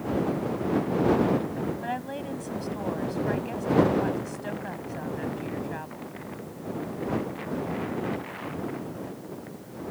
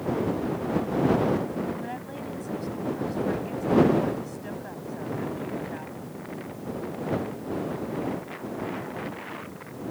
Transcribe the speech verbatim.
When I've laid in some stores where it gets me to stoke up some travel.